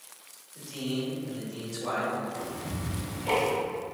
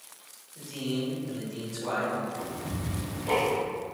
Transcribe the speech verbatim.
the dean and the dean's wife.